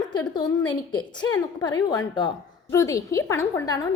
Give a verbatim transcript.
കണക്കെടുത്ത് ഒന്ന് എനിക്ക് ഛേ എന്നൊക്കെ പറയുവാണ് കേട്ടോ. ശ്രുതി, ഈ പണം കൊണ്ടാണോ